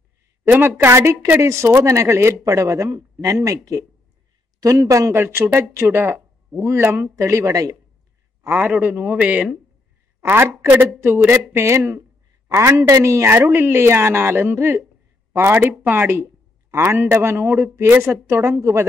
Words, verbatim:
எமக்கு அடிக்கடி சோதனைகள் ஏற்படுவதும் நன்மைக்கு. துன்பங்கள் சுடச் சுட உள்ளம் தெளிவடையும். ஆரொடு நோவேன் ஆர்க்கெடுத்து உரைப்பேன் ஆண்டனி அருளில்லையானால் என்று பாடிப்பாடி ஆண்டவனோடு பேசத் தொடங்குவதற்கு